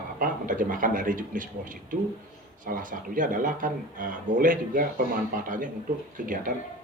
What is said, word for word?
apa menerjemahkan dari Juknis Bos itu salah satunya adalah kan uh, boleh juga pemanfaatannya untuk kegiatan